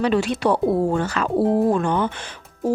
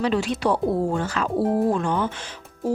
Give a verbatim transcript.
มาดูที่ตัวอูนะคะอูเนาะอู